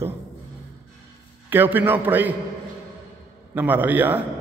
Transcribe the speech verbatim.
¿Qué opinó por ahí? Una maravilla, ¿eh?